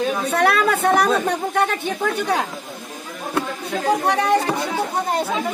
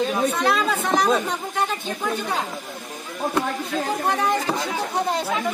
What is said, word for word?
Selamat, selamat, Bapak kakak, dia pun juga.